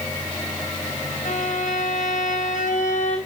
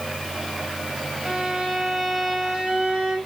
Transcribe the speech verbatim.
(no speech)